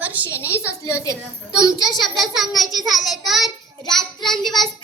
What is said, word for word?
शेणही सचले होते. तुमच्या शब्दात सांगायचे झाले तर रात्रंदिवस